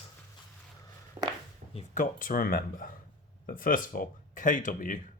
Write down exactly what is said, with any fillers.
You've got to remember that first of all, K W